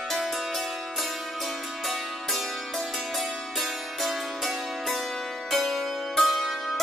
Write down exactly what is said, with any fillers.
(no speech)